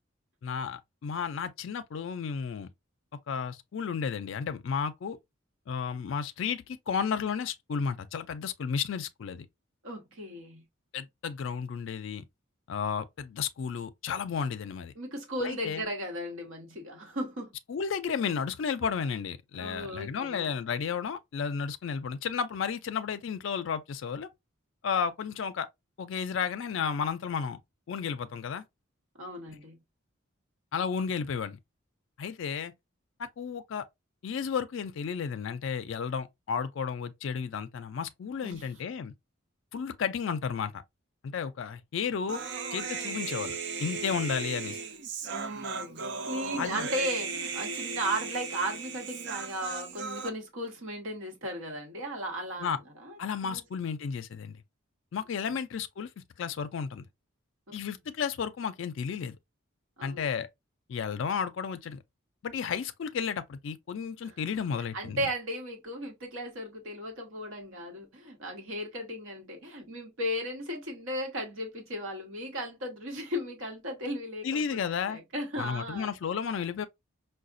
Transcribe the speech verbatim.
నా మా నా చిన్నప్పుడు మేము ఒక స్కూల్ ఉండేదండి. అంటే మాకు ఆహ్, మా స్ట్రీట్‌కి కార్నర్‌లోనే స్కూల్ మాట. చాలా పెద్ద స్కూల్. మిషనరీ స్కూల్ అది. ఓకే. పెద్ద గ్రౌండ్ ఉండేది. ఆహ్, పెద్ద స్కూలు. చాలా బావుండేదండి మాది. మీకు స్కూల్ అయితే దగ్గర గదండీ మంచిగా. స్కూల్ దగ్గరే మేము నడుచుకొని ఎళ్ళిపోవడమేనండి. లే లెగడం, ఓకే. లే రెడీ అవ్వడం, ఇలా నడుచుకొని ఎళ్ళిపోవడం. చిన్నప్పుడు మరీ చిన్నప్పుడైతే ఇంట్లో వాళ్ళు డ్రాప్ చేసేవాళ్ళు. ఆహ్, కొంచెం ఒక, ఒక ఏజ్ రాగానే న మనంతల మనం ఓన్‌గా ఎళ్ళిపోతాం కదా! అవునండి. అలా ఓన్‌గా ఎళ్ళిపోయేవాడిని. అయితే నాకు ఒక ఏజ్ వరకు ఏం తెలియలేదండి. అంటే ఎళ్ళడం, ఆడుకోవడం, వచ్చేయడం ఇదంతాన. మా స్కూల్‌లో ఏంటంటే ఫుల్ కటింగ్ అంటారుమాట. అంటే ఒక హెయిరు చేత్తో చూపించేవాళ్ళు. ఇంతే ఉండాలి అనేసి. క్లీన్ అది అంటే ఆహ్, చిన్న ఆర్ లైక్ ఆర్మీ కటింగ్ లాగా కొన్ని కొన్ని స్కూల్స్ మెయింటైన్ జేస్తారు గదండీ! అలా అలా ఆ! అన్నారా? అలా మా హ్మ్. School maintain చేసేదండి. మాకు ఎలిమెంటరీ స్కూల్ ఫిఫ్త్ క్లాస్ వరకు ఉంటుంది. ఈ ఓకే. ఫిఫ్త్ క్లాస్ వరకు మాకేం తెలీలేదు. అంటే అవును. ఎళ్ళడం, ఆడుకోవడం వచ్చేది. బట్ ఈ హై స్కూల్‌కెళ్ళేటప్పటికి కొంచెం తెలియడం అంటే మొదలెట్టింది. అండి మీకు ఫిఫ్త్ క్లాస్ వరకు తెలవకపోవడం గాదు. నాకు హెయిర్ కటింగ్ అంటే మీ పేరెంట్సే చిన్నగా కట్ జేపిచ్చేవాళ్ళు. మీకంత దృశ్యం మీకంత తెలివి తెలీదు గదా! లేకపోయిందండి అక్కడ. మన మటుకు మన ఫ్లోలో మనం ఎళ్ళిపోయాం.